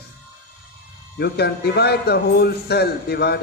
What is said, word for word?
You can divide the whole cell divided